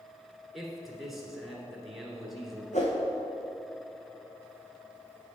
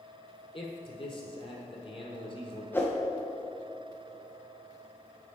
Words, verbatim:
If to this is added that the animal is easily